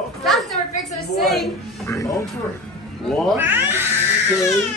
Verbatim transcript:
That's never fixing a sing. On three. One, two.